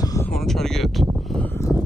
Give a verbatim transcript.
I want to try to get